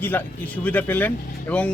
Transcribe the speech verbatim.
কি সুবিধা পেলেন এবং